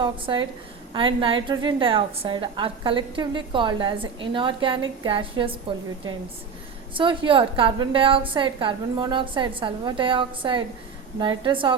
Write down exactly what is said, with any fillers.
oxide and nitrogen dioxide are collectively called as inorganic gaseous pollutants. So here carbon dioxide, carbon monoxide, sulfur dioxide, nitrous oxide